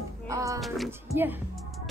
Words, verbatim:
And yeah.